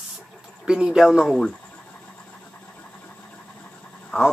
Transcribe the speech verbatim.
spinning down the hole.